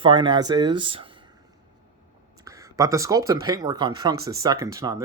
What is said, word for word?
fine as is. But the sculpt and paintwork on Trunks is second to none.